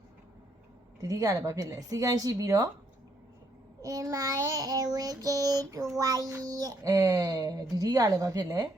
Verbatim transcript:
ဒီဒီကလည်းဘာဖြစ်လဲစီကိုင်းရှိပြီးတော့အမရဲ့အဝေးကြီးတွားကြီးအဲဒီဒီကလည်းဘာဖြစ်လဲ